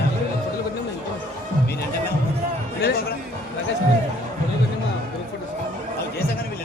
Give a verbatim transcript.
మీరు